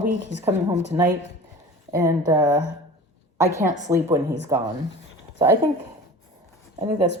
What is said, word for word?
week. He's coming home tonight, and uh, I can't sleep when he's gone. So I think, I think that's